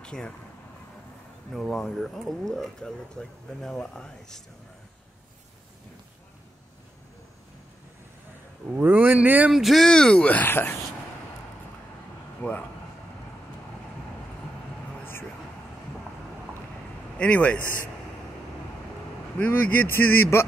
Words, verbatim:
Can't no longer. Oh look, I look like Vanilla Ice, don't I? Ruined him too. Well, that's true. Anyways, we will get to the bu